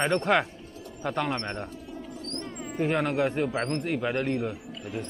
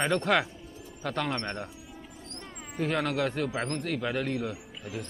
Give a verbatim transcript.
买的快，他当然买的，就像那个是有百分之一百的利润，也就是。